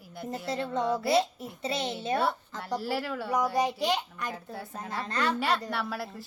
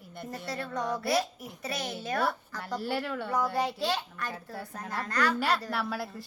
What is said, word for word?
ഇന്നത്തെ ഒരു വ്ളോഗ് ഇത്രയല്ലോ. നല്ലൊരു വ്ളോഗായിട്ട് അടുത്ത ദിവസം കാണാം. പിന്നെ നമ്മളെ